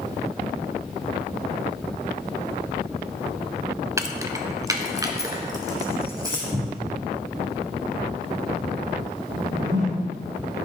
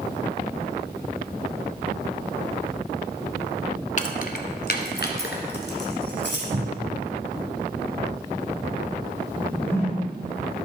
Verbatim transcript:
(no speech)